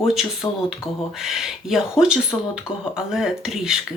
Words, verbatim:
хочу солодкого. Я хочу солодкого, але трішки.